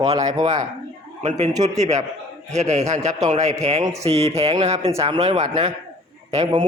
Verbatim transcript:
เพราะอะไรเพราะว่ามันเป็นชุดที่แบบเฮ็ดให้ท่านจับต้องได้แผงสี่แผงนะครับเป็นสามร้อยวัตต์นะแผงประ